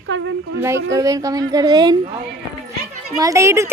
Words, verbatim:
করবেন, লাইক করবেন, কমেন্ট করবেন। মালটা ইউটিউব